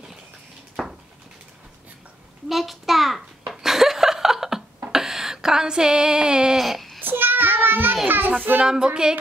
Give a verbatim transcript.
できた。完成。さくらんぼケー